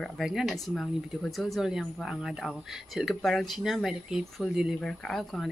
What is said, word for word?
Abay nga na si Mang ni video ko jol-jol yang po ang adaw. Sila parang China may kay full deliver ka ako ang